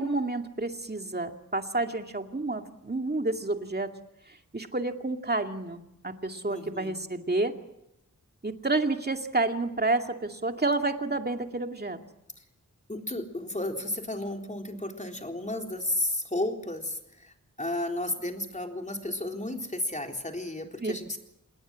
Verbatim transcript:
em algum momento precisa passar diante de alguma, um desses objetos, escolher com carinho a pessoa uhum. que vai receber e transmitir esse carinho para essa pessoa, que ela vai cuidar bem daquele objeto. Tu, você falou um ponto importante. Algumas das roupas ah, nós demos para algumas pessoas muito especiais, sabia? Porque Isso. a gente